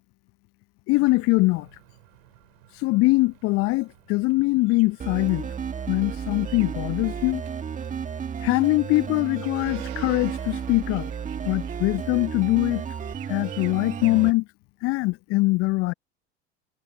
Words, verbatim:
even if you're not. So, being polite doesn't mean being silent when something bothers you. Handling people requires courage to speak up, but wisdom to do it at the right moment and in the right